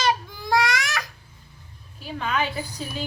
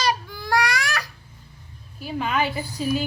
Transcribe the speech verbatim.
কি মা, এটা সিলিং